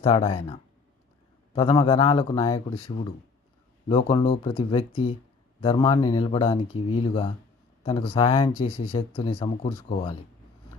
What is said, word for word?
తాడాయన. ప్రథమ గణాలకు నాయకుడు శివుడు. లోకంలో ప్రతి వ్యక్తి ధర్మాన్ని నిలపడానికి వీలుగా తనకు సహాయం చేసే శక్తిని సమకూర్చుకోవాలి.